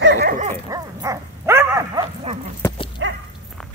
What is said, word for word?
Okay.